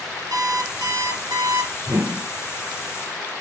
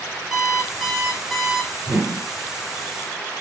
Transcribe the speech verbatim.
(no speech)